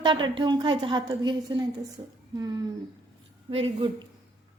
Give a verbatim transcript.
ताटात ठेवून खायचं, हातात घ्यायचं नाही तसं. Very good.